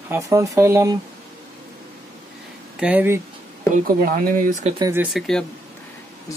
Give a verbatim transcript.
half round file हम कहीं भी होल को बढ़ाने में यूज करते हैं, जैसे कि अब